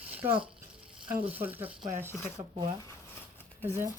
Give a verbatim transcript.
টক আঙ্গুর ফল টক কয় আশি টাকা পোয়া। এই যে